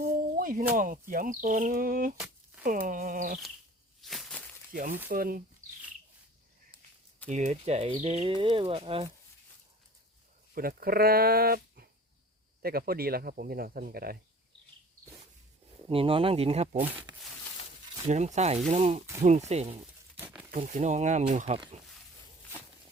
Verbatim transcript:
โอ้ยพี่น้องเสียมเปิ้นเสียมเปิ้นเหลือใจเด้อว่ะขอบคุณนะครับแต่กับพอดีแล้วครับผมพี่น้องสั้นก็ได้นี่นอนนั่งดินครับผมอยู่น้ำใสอยู่น้ำหินเส้นต้นสีนองงามอยู่ครับ